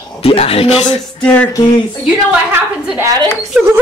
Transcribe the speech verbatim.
The attic. Another staircase. You know what happens in attics?